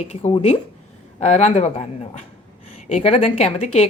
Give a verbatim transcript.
Cake එක උඩින් රඳව ගන්නවා. ඒකට දැන් කැමති කේක්